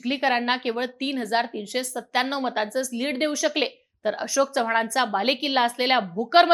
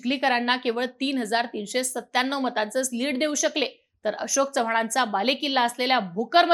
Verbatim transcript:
चिखलीकरांना केवळ तीन हजार तीनशे सत्त्याण्णव मतांचं लीड देऊ शकले, तर अशोक चव्हाणांचा बालेकिल्ला असलेल्या भोकर